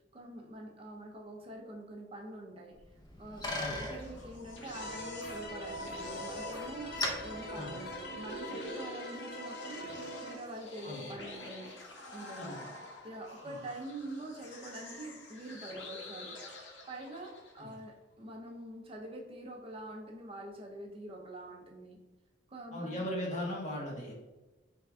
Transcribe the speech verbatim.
కొన్ని మన మనకు ఒక్కొక్కసారి కొన్ని కొన్ని పనులు ఉంటాయి. ఏంటంటే ఆ టైంలో ఒక టైంలో చదువుకోవడానికి వీలు పడగలుగుతారు. పైగా మనం చదివే తీరు ఒకలా ఉంటుంది, వాళ్ళు చదివే తీరు ఒకలా ఉంటుంది. ఎవరి విధానం వాళ్ళది.